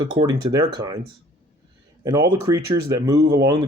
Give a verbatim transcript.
according to their kinds, and all the creatures that move along the